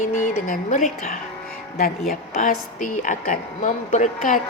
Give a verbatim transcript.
ini dengan mereka, dan Ia pasti akan memberkati